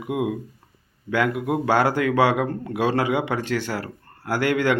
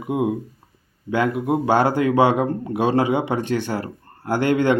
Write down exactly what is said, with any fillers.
బ్యాంకుకు భారత విభాగం గవర్నర్గా పనిచేశారు. అదేవిధంగా